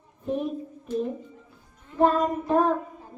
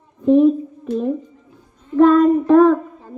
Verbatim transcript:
sixteen, gantok.